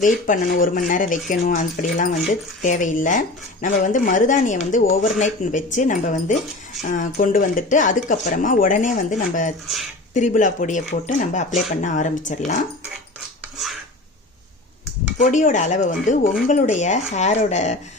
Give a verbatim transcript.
Wait பண்ணணும், ஒரு மணி நேரம் வைக்கணும் அப்படிலாம் வந்து தேவையில்லை. நம்ம வந்து மருதாணியை வந்து ஓவர் நைட் வச்சு நம்ம வந்து கொண்டு வந்துட்டு அதுக்கப்புறமா உடனே வந்து நம்ம திரிபுலா பொடியை போட்டு நம்ம அப்ளை பண்ண ஆரம்பிச்சிடலாம். பொடியோட அளவை வந்து உங்களுடைய ஹேரோட